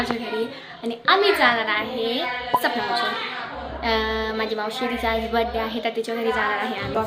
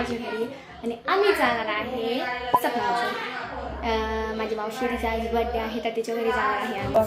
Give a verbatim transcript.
घरी आणि आम्ही जाणार आहे सपनाच्या माझी मावशी तिचा आज बर्थडे आहे तर तिच्या घरी जाणार आहे आम्ही.